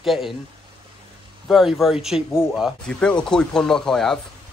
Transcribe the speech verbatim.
getting very, very cheap water. If you built a koi pond like I have,